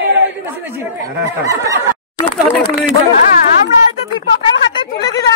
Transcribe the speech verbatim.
আমরা এটা দীপকের হাতে তুলে দিলাম।